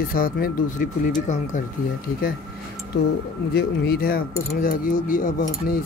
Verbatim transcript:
साथ में दूसरी पुली भी काम करती है। ठीक है, तो मुझे उम्मीद है आपको समझ आ गई होगी। अब आपने